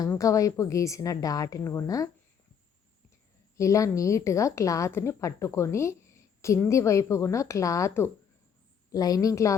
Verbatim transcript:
చంక వైపు గీసిన డాట్ని కూడా ఇలా నీట్గా క్లాత్ని పట్టుకొని కింది వైపు కూడా క్లాత్ లైనింగ్ క్లాత్